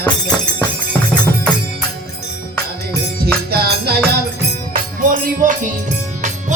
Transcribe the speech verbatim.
ঠিকানায় বলিব কি